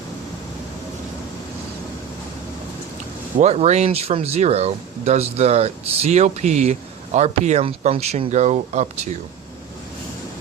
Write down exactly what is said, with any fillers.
What range from zero does the C O P R P M function go up to?